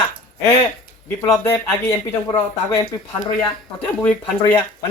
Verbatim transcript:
এ বিপ্লৱ দেৱ আজি M P টংপুৰ তাকো M P ফানৰয়া প্ৰত্যেক বুবিক ফানৰয়া